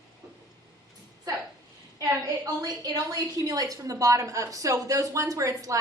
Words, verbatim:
So, um, it only it only accumulates from the bottom up. So those ones where it's like